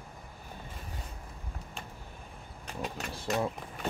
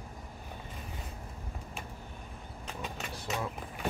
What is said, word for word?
Open this up.